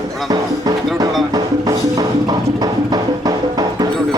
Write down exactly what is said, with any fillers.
ഇവിടെ എത്ര കുട്ടികളാണ്? എത്ര കുട്ടികൾ?